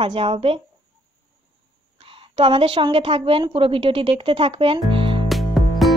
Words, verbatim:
ভাজা হবে। তো আমাদের সঙ্গে থাকবেন, পুরো ভিডিওটি দেখতে থাকবেন।